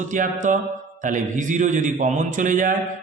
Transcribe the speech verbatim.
তিয়াত্তর, তাহলে V zero যদি কমন চলে যায়